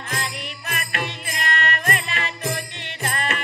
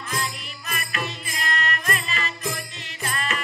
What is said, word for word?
हरी